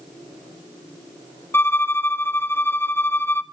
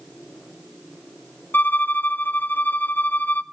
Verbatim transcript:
(no speech)